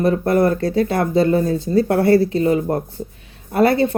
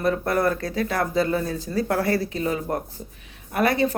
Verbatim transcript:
తొంభై రూపాయల వరకు అయితే టాప్ ధరలో నిలిచింది పదహైదు కిలోల బాక్స్. అలాగే